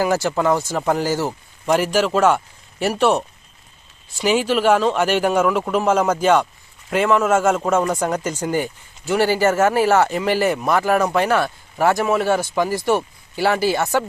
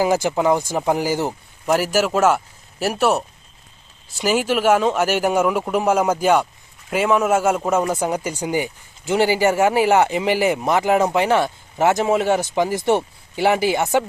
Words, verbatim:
చెప్పనవలసిన పని లేదు. వారిద్దరు కూడా ఎంతో స్నేహితులుగాను అదేవిధంగా రెండు కుటుంబాల మధ్య ప్రేమానురాగాలు కూడా ఉన్న సంగతి తెలిసిందే. జూనియర్ ఎన్టీఆర్ గారిని ఇలా ఎమ్మెల్యే మాట్లాడడం పైన రాజమౌళి గారు స్పందిస్తూ ఇలాంటి అసభ్య